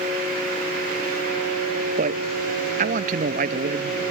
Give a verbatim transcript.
But I want to know why the lid